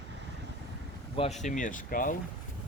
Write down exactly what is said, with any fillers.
właśnie mieszkał.